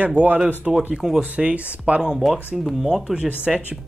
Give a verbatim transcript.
E agora eu estou aqui com vocês para o unboxing do Moto G sete